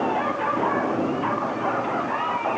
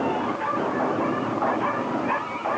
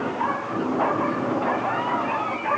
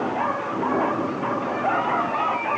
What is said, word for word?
(no speech)